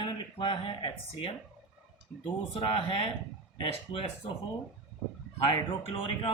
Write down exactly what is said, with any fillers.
लिखा है H C L, दूसरा है H two S O four hydrochloric